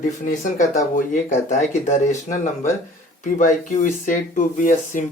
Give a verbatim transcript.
definition कहता है वो ये कहता है कि the rational number p by q is said to be a simple